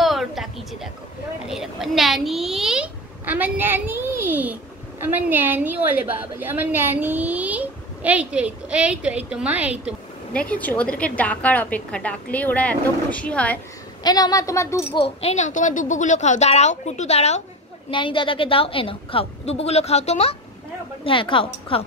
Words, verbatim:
তাকিয়েছে দেখো। আর এরকম ন্যানি, আমার ন্যানি, আমার ন্যানি বলে বাবা বলে আমার ন্যানি। এই তো এই তো এই তো এই তো মা, এই তো দেখেছো ওদেরকে ডাকার অপেক্ষা, ডাকলে ওরা এত খুশি হয়। এই নাও মা তোমার দুব্বো, এই নাও তোমার দুব্বোগুলো খাও। দাঁড়াও কুটু দাঁড়াও, ন্যানি দাদাকে দাও, এ নাও খাও দুব্বোগুলো খাও তো মা। হ্যাঁ খাও খাও।